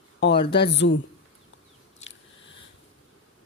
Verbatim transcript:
or the zoo.